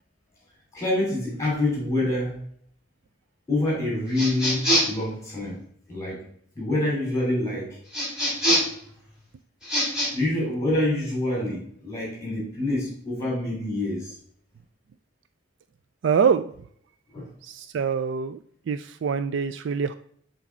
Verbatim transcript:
Climate is the average weather over a really long time. Like the weather usually like the usual weather usually like in a place over many years. Oh, so if one day is really